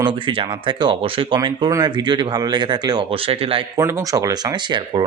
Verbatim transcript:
কোনো কিছু জানার থাকে অবশ্যই কমেন্ট করুন, আর ভিডিওটি ভালো লেগে থাকলে অবশ্যই এটি লাইক করুন এবং সকলের সঙ্গে শেয়ার করুন।